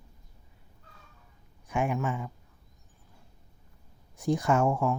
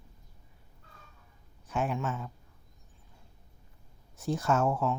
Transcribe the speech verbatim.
คล้ายกันมากครับสีขาวของ